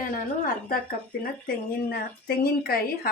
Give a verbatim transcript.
ನಾನು ಅರ್ಧ ಕಪ್ಪಿನ ತೆಂಗಿನ ತೆಂಗಿನಕಾಯಿ